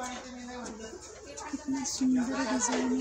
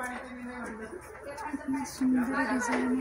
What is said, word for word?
कितना सुंदर डिजाइन है।